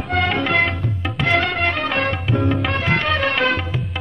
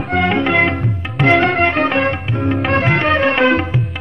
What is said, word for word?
(no speech)